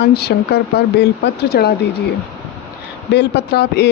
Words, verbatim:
भगवान शंकर पर बेलपत्र चढ़ा दीजिए। बेलपत्र आप एक